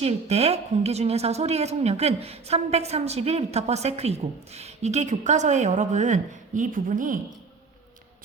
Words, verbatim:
일 때 공기 중에서 소리의 속력은 삼백삼십일 미터 퍼 세컨드이고 이게 교과서에 여러분 이 부분이